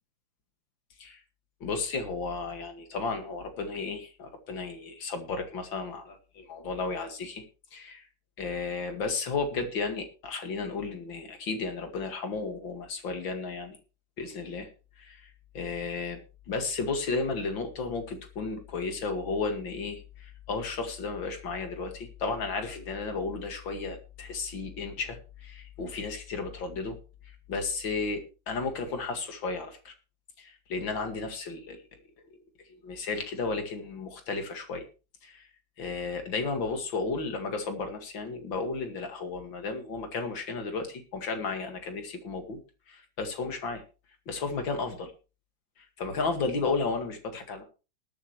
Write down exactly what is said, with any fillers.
بصي، هو يعني طبعا هو ربنا ايه ربنا يصبرك مثلا على الموضوع ده ويعزيكي. آه، بس هو بجد يعني خلينا نقول ان اكيد يعني ربنا يرحمه ومأسواه الجنة يعني بإذن الله. آه، بس بصي دايما لنقطة ممكن تكون كويسة، وهو ان ايه اه الشخص ده مبقاش معايا دلوقتي. طبعا انا عارف ان اللي انا بقوله ده شوية تحسيه انشا، وفي ناس كتيرة بتردده، بس آه، انا ممكن اكون حاسه شوية على فكرة، لان انا عندي نفس ال- ال- ال- المثال كده ولكن مختلفة شوية. آه، دايما ببص واقول لما اجي اصبر نفسي، يعني بقول ان لا، هو ما دام هو مكانه مش هنا دلوقتي، هو مش قاعد معايا، انا كان نفسي يكون موجود بس هو مش معايا، بس هو في مكان افضل. فمكان افضل دي بقولها وانا مش بضحك على